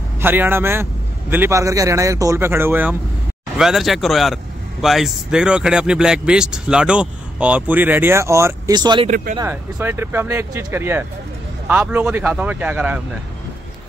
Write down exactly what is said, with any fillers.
हरियाणा में, दिल्ली पार करके हरियाणा के टोल पे खड़े हुए हैं हम। वेदर चेक करो यार गाइस, देख रहे हो खड़े अपनी ब्लैक बीस्ट लाडो और पूरी रेडी है। और इस वाली ट्रिप पे ना, इस वाली ट्रिप पे हमने एक चीज करी है, आप लोगों को दिखाता हूँ मैं क्या करा है हमने।